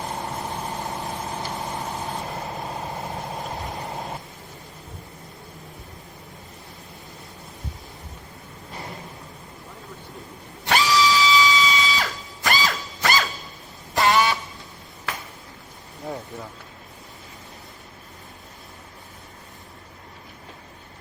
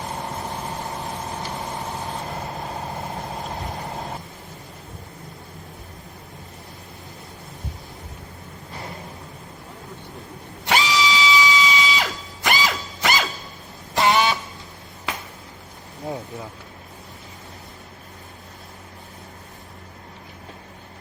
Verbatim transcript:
Evet ya.